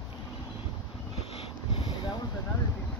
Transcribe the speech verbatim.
That was another thing.